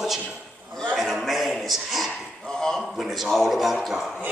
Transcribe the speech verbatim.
fortunate, and a man is happy when it's all about God.